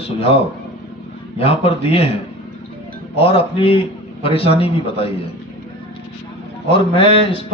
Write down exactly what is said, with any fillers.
सुझाव यहाँ पर दिए हैं और अपनी परेशानी भी बताई है और मैं इस पर